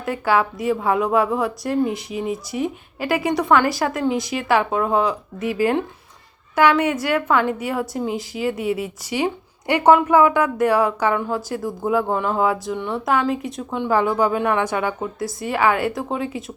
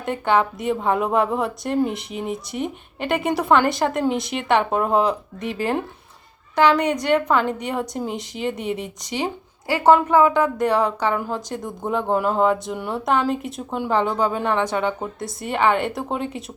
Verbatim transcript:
সাথে কাপ দিয়ে ভালোভাবে হচ্ছে মিশিয়ে নিচ্ছি। এটা কিন্তু পানির সাথে মিশিয়ে তারপর দিবেন। তা আমি এই যে পানি দিয়ে হচ্ছে মিশিয়ে দিয়ে দিচ্ছি। এই কর্নফ্লাওয়ারটা দেওয়ার কারণ হচ্ছে দুধগুলো ঘন হওয়ার জন্য। তা আমি কিছুক্ষণ ভালোভাবে নাড়াচাড়া করতেছি, আর এতে করে কিছু